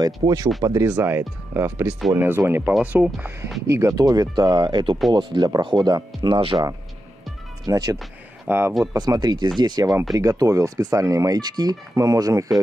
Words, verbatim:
Почву подрезает в приствольной зоне полосу и готовит эту полосу для прохода ножа. Значит, вот посмотрите, здесь я вам приготовил специальные маячки. Мы можем их